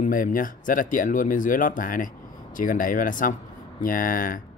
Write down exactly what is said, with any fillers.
mềm nhá, rất là tiện luôn, bên dưới lót vải này, chỉ cần đẩy vào là xong. Nhà